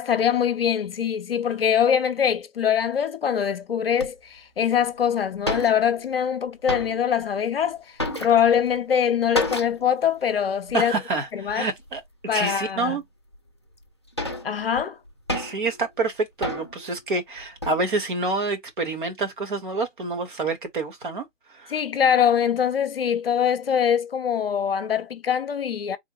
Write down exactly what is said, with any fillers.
Estaría muy bien, sí, sí, porque obviamente explorando es cuando descubres esas cosas, ¿no? La verdad sí me dan un poquito de miedo las abejas, probablemente no les tomé foto, pero sí las voy a observar Sí, sí, para... no. Ajá, Sí, está perfecto. Digo, pues es que a veces si no experimentas cosas nuevas, pues no vas a saber qué te gusta, ¿no? sí, claro, entonces sí, todo esto es como andar picando y